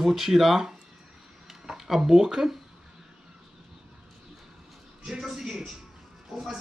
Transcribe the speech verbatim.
Vou tirar a boca. Gente, é o seguinte, vou fazer